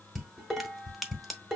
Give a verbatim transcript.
(no speech)